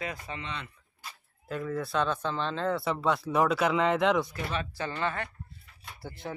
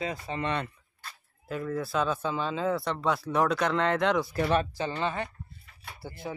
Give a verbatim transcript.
सामान देख लीजिए, सारा सामान है, सब बस लोड करना है इधर, उसके बाद चलना है। तो चल